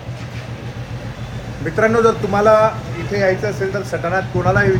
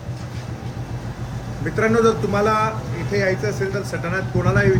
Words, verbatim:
मित्रांनो, जर तुम्हाला इथे यायचं असेल तर सटाण्यात कोणालाही